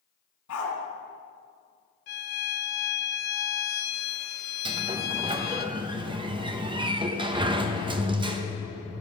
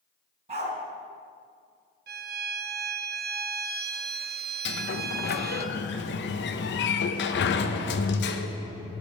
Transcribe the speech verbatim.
(no speech)